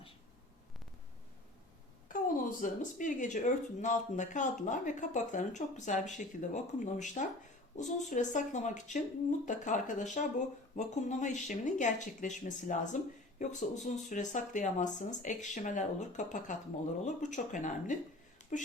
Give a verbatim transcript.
Kavanozlarımız bir gece örtünün altında kaldılar ve kapaklarını çok güzel bir şekilde vakumlamışlar. Uzun süre saklamak için mutlaka arkadaşlar bu vakumlama işleminin gerçekleşmesi lazım. Yoksa uzun süre saklayamazsınız. Ekşimeler olur, kapak atma olur olur. Bu çok önemli.